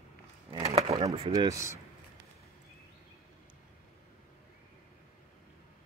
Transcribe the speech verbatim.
And the port number for this